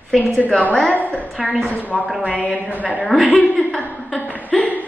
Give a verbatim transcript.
thing to go with. Tyron is just walking away in her bedroom right now.